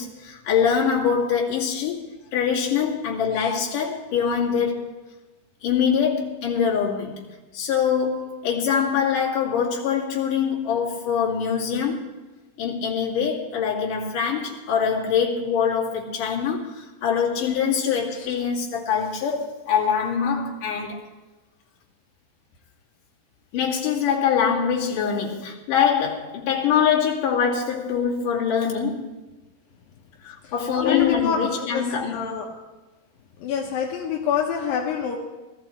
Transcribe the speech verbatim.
I learn about the history, traditional, and the lifestyle beyond their immediate environment. So, example like a virtual touring of a museum in any way, like in a France or a Great Wall of the China, allow children to experience the culture, a landmark, and next is like a language learning. Like technology provides the tool for learning a foreign And language and because, com- uh, yes, I think because I have you noticed.